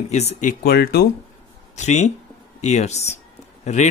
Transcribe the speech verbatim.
is equal to three years. Rate